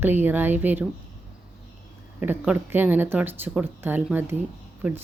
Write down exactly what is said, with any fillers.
ക്ലിയറായി വരും. ഇടയ്ക്കിടയ്ക്ക് അങ്ങനെ തുടച്ച് കൊടുത്താൽ മതി.